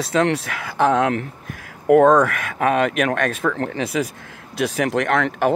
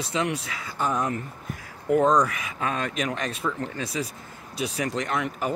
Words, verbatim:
systems um, or uh, you know, expert witnesses just simply aren't allowed.